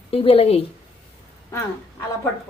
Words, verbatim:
ఈ బిలగి అలా పట్టుకో.